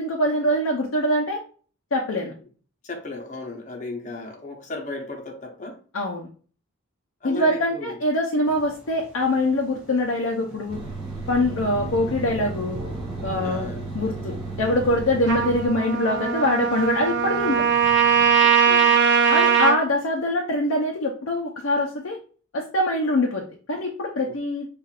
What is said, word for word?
ఇంకో పదిహేను రోజులు నాకు గుర్తుంటదంటే చెప్పలేను. చెప్పలేము. అవునండి. అది ఇంకా ఒకసారి బయట పడతది తప్ప అవును. ఇదివరకంటే అలాగే ఏదో సినిమా వస్తే ఆ మైండ్‌లో గుర్తున్న డైలాగ్ ఇప్పుడు పన్ ఆహ్, 'పోకిరి' డైలాగు ఆ! ఆహ్, గుర్తు. ఎవడు కొడితే దిమ్మ తిరిగి మైండ్ బ్లాక్ అయితే వాడే పండుగాడు అది ఇప్పటికి ఉంటది. అది ఆ దశాబ్దంలో ట్రెండ్ అనేది ఎప్పుడో ఒకసారి వస్తది. వస్తే మైండ్‌లో ఉండిపోద్ది. కానీ ఇప్పుడు ప్రతి